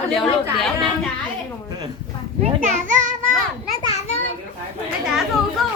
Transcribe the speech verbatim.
เดี๋ยวลูกเดี๋ยวนะแม่จ๋าสู้ๆแม่จ๋าสู้